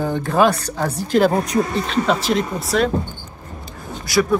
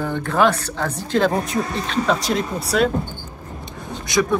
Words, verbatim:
Euh, grâce à Ziké l'aventure écrit par Thierry Poncet, je peux